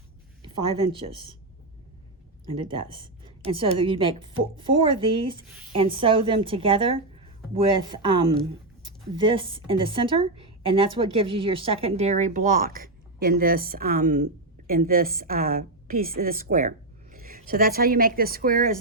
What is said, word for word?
five inches. And it does. And so you make four, four of these and sew them together with um, this in the center. And that's what gives you your secondary block in this, um, in this uh, piece, in this square. So that's how you make this square. Is